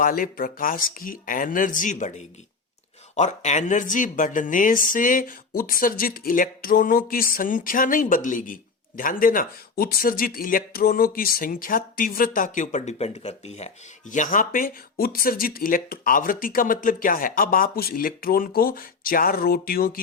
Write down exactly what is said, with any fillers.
वाले प्रकाश की एनर्जी बढ़ेगी और एनर्जी बढ़ने से उत्सर्जित इलेक्ट्रॉनों की संख्या नहीं बदलेगी। ध्यान देना, उत्सर्जित इलेक्ट्रॉनों की संख्या तीव्रता के ऊपर डिपेंड करती है। यहां पे उत्सर्जित इलेक्ट्रॉन, आवृत्ति का मतलब क्या है, अब आप उस इलेक्ट्रॉन को चार रोटियों की